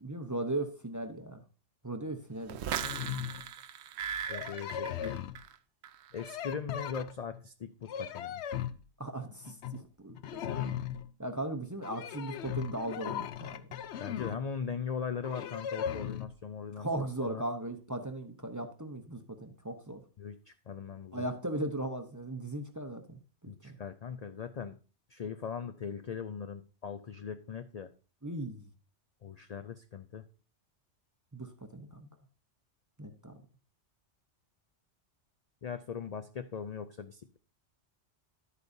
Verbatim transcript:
Bir rodeo final ya. Rodeo final. Eskrim mi yoksa artistik buz pateni mi? Artistik buz. Ya kanka bir şey mi? Artistik buz pateni daha zor. Bence de, ama onun denge olayları var kanka. O koordinasyon koordinasyon. Çok zor kanka. Hiç pateni yaptın mı hiç buz pateni? Çok zor. Yok, hiç çıkmadım ben buzda. Ayakta bile duramazsın. Dizin çıkar zaten. Çıkar kanka. Zaten şeyi falan da tehlikeli bunların. Altı jilet milet ya. Iy. O işlerde sıkıntı. Buz pateni kanka. Net abi. Diğer sorum basketbol mu yoksa bisiklet?